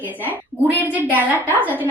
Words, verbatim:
যায় গুড়ের যে ডালাটা যাতে